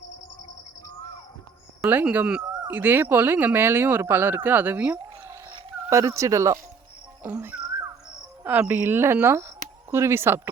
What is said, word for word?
இங்கே இதே போல் இங்கே மேலேயும் ஒரு பழம் இருக்குது, அதையும் பறிச்சிடலாம். அப்படி இல்லைன்னா குருவி சாப்பிட்டு